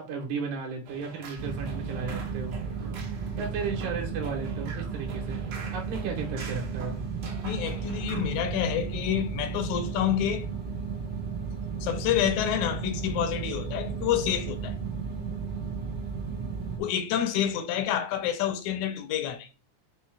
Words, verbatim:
आप F D बना लेते हो या फिर म्यूचुअल फंड में चला जाते हो या फिर इंश्योरेंस करवा लेते हो। इस तरीके से आपने क्या क्या करके रखा है? नहीं, एक्चुअली मेरा क्या है कि मैं तो सोचता हूँ कि सबसे बेहतर है ना फिक्स डिपॉजिट ही होता है, क्योंकि वो सेफ होता है, वो एकदम सेफ होता है कि आपका पैसा उसके अंदर डूबेगा नहीं।